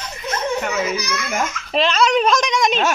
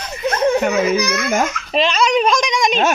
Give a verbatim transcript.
আমি বলতে না জানি